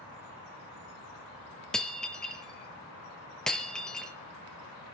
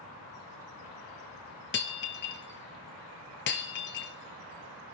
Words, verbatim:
(no speech)